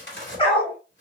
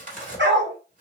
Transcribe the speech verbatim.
(no speech)